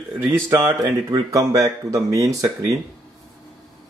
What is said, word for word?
restart and it will come back to the main screen.